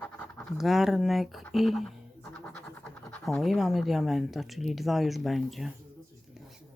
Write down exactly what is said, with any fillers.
garnek i o i mamy diamenta, czyli dwa już będzie.